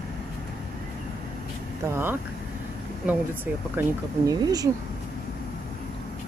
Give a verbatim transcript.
Так, на улице я пока никого не вижу.